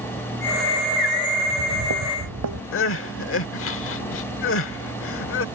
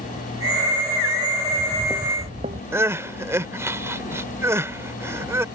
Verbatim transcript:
(no speech)